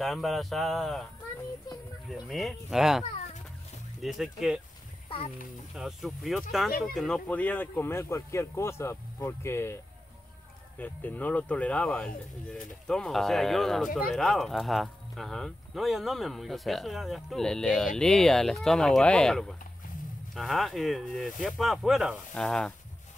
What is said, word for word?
¿Está embarazada de mí? Ajá. Dice que mmm, sufrió tanto que no podía comer cualquier cosa porque este, no lo toleraba el, el, el estómago. Ah, o sea, yo no lo toleraba. Ajá. Ajá. No, yo no, mi amor. Yo o sea, eso ya, ya estuvo. Le, le dolía el estómago a ella. Pues. Ajá, y, y decía para afuera. Ajá.